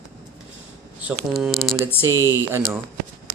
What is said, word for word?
So, kung let's say, ano,